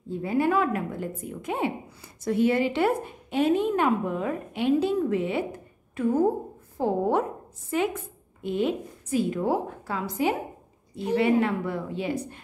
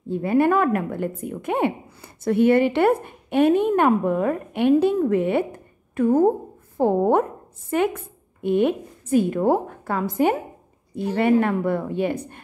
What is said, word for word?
even an odd number. Let's see, okay. So here it is, any number ending with two, four, six, eight, zero comes in even number. Yes.